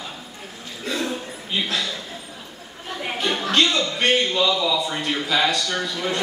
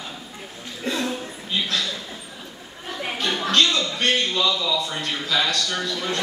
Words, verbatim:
You, give a big love offering to your pastors, would you?